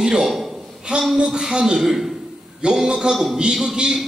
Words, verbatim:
이로 한국 하늘을 영락하고 미국이